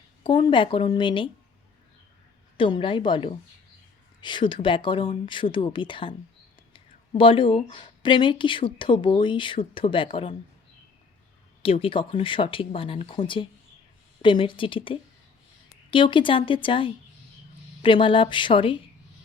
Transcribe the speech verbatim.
কোন ব্যাকরণ মেনে? তোমরাই বলো, শুধু ব্যাকরণ, শুধু অভিধান। বলো, প্রেমের কি শুদ্ধ বই, শুদ্ধ ব্যাকরণ? কেউ কি কখনো সঠিক বানান খোঁজে প্রেমের চিঠিতে? কেউ কি জানতে চায় প্রেমালাপ স্বরে